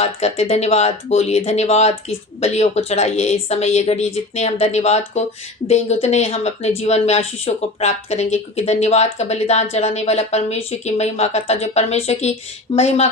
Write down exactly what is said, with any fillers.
बात करते धन्यवाद बोलिए, धन्यवाद की बलियों को चढ़ाइए। इस समय ये घड़ी जितने हम धन्यवाद को देंगे उतने हम अपने जीवन में आशीषों को प्राप्त करेंगे, क्योंकि धन्यवाद का बलिदान चढ़ाने वाला परमेश्वर की महिमा करता, जो परमेश्वर की महिमा